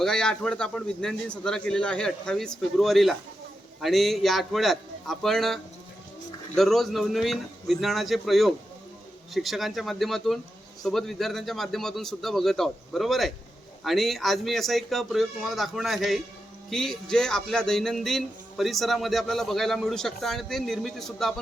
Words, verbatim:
बघा, या आठवड्यात आपण विज्ञान दिन साजरा केलेला आहे अठ्ठावीस फेब्रुवारीला आणि या आठवड्यात आपण दररोज नवनवीन विज्ञानाचे प्रयोग शिक्षकांच्या माध्यमातून सोबत विद्यार्थ्यांच्या माध्यमातून सुद्धा बघत आहोत, बरोबर आहे। आणि आज मी असा एक प्रयोग तुम्हाला दाखवणार आहे की जे आपल्या दैनंदिन परिसरामध्ये आपल्याला बघायला मिळू शकतं आणि ते निर्मिती सुद्धा आपण